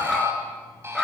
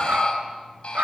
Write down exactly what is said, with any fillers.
(no speech)